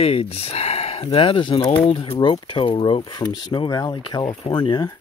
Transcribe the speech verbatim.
That is an old rope tow rope from Snow Valley, California.